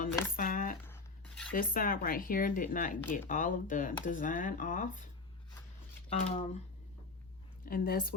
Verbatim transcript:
on this side. This side right here did not get all of the design off. Um, and that's